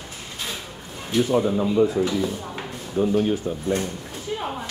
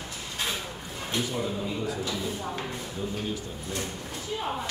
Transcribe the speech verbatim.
Use all the numbers already. Don't don't use the blank.